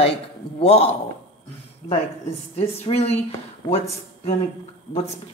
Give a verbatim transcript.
like, whoa, like, is this really what's gonna, what's